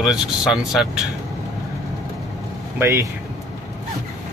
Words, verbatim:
sunset by